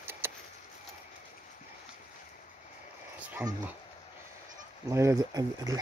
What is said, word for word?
سبحان الله. والله هذا